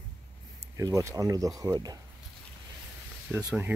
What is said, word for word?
is what's under the hood. This one here